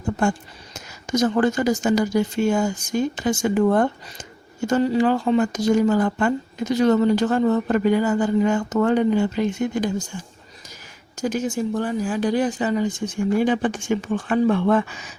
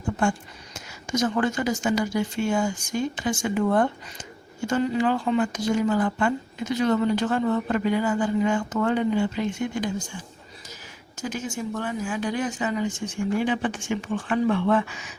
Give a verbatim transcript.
tepat. Terus yang kedua itu ada standar deviasi residual, itu nol koma tujuh lima delapan. Itu juga menunjukkan bahwa perbedaan antara nilai aktual dan nilai prediksi tidak besar. Jadi kesimpulannya, dari hasil analisis ini dapat disimpulkan bahwa